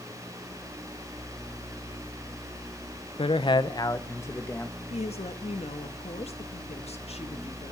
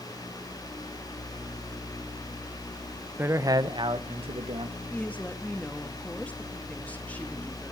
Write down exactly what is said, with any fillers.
Put her head out into the damp. Please let me know, of course, if he thinks she didn't go.